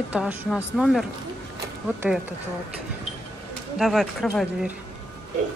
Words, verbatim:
Этаж у нас номер вот этот вот. Давай, открывай дверь.